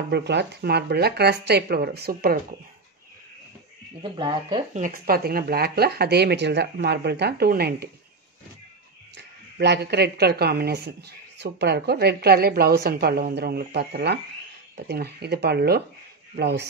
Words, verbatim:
Marble cloth, மார்பிளில் crush டைப்பில் வரும், சூப்பராக இருக்கும். இது பிளாக்கு. நெக்ஸ்ட் பார்த்தீங்கன்னா பிளாக்கில் அதே மெட்டீரியல் தான், மார்பிள் தான், two ninety. பிளாக்குக்கு red colour combination சூப்பராக இருக்கும். ரெட் கலர்லேயே ப்ளவுஸ் அண்ட் பல்லு வந்துடும் உங்களுக்கு. பார்த்துடலாம். பார்த்தீங்கன்னா இது பல்லு, ப்ளவுஸ்.